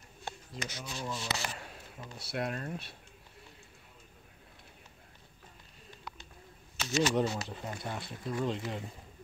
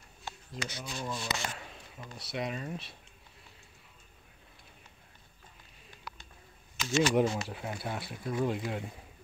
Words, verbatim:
These are all of our little Saturns. The green glitter ones are fantastic. They're really good.